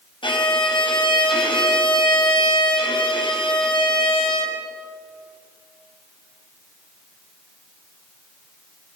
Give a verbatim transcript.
(no speech)